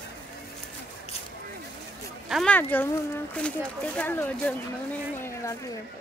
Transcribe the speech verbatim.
আমার জন্ম এখন দেখতে গেল জন্ম